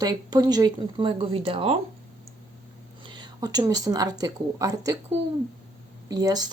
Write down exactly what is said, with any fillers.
tutaj poniżej mojego wideo. O czym jest ten artykuł? Artykuł jest